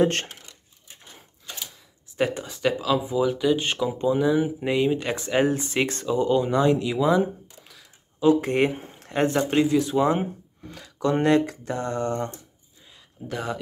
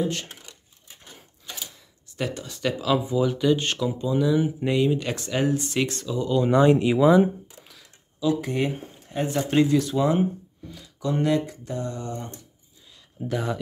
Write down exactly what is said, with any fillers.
step, step up voltage component named X L six zero zero nine E one. Okay, as the previous one, connect the the